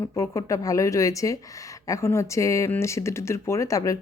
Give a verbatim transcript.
প্রখরটা ভালোই রয়েছে। এখন হচ্ছে সিঁদুর টিঁদুর পরে তারপরে